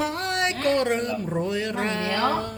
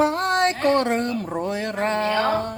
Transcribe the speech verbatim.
ก็เริ่มโรยรา